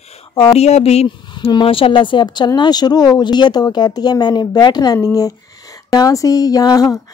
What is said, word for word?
और ये भी माशाल्लाह से अब चलना शुरू हो गई है, तो वो कहती है मैंने बैठना नहीं है। यहाँ से यहाँ